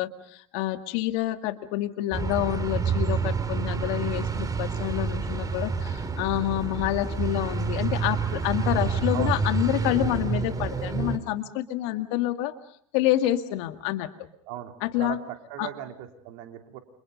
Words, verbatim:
ఆహ్, చీర కట్టుకొని ఫుల్ లంగా ఓణిలో చీర కట్టుకొని నగలవి వేసుకొని ఒక బస్ స్టాండ్‌లో నుంచున్నా కూడా ఆహా! మహాలక్ష్మిలా ఉంది. అంటే అప్ అంత రష్‌లో గూడా అవును. అందరి కళ్ళు మన మీదకి పడతాయి. అంటే మన సంస్కృతిని అందరిలో కూడా తెలియజేస్తున్నాం అన్నట్టు. అవును. అట్లా చాలా చక్కగా ఆహ్, కనిపిస్తుందని జెప్పి కూడా